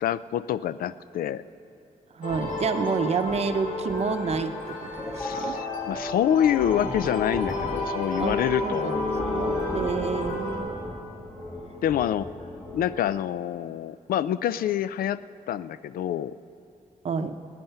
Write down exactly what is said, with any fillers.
たことがなくて。はい、じゃあもうやめる気もないってことですね。まあ、そういうわけじゃないんだけど、そう言われると。でもあのなんかあのまあ昔流行ったんだけど、はい、